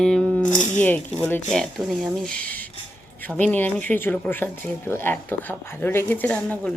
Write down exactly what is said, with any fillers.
ইয়ে কী বলে যে এত নিরামিষ, সবই নিরামিষ হয়েছিল প্রসাদ যেহেতু, এত ভালো লেগেছে রান্নাগুলো।